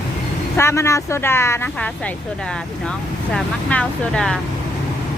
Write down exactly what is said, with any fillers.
ชามะนาวโซดานะคะใส่โซดาพี่น้องชามะนาวโซดา